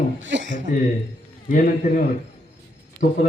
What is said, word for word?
ಮತ್ತೆ ಏನಂತೀನಿ ತುಪ್ಪದ